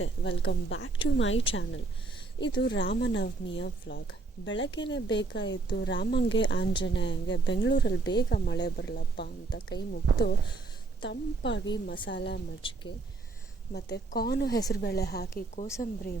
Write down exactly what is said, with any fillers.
Welcome back to my channel. ಇದು ರಾಮನವಮಿಯ vlog. ಬೆಳಗ್ಗೆನೇ ಬೇಗ ಎದ್ದು ರಾಮಂಗೆ ಆಂಜನೇಯಂಗೆ ಬೆಂಗಳೂರಲ್ಲಿ ಬೇಗ ಮಳೆ ಬರಲಪ್ಪ ಅಂತ ಕೈ ಮುಗಿದು ತಂಪಾಗಿ ಮಸಾಲ ಮಜ್ಜಿಗೆ ಮತ್ತು ಕಾರ್ನು ಹೆಸರುಬೇಳೆ ಹಾಕಿ ಕೋಸಂಬರಿ